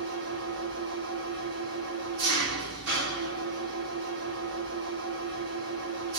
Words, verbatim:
(no speech)